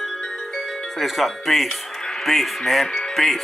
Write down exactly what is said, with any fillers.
So it's got beef, beef, man, beef.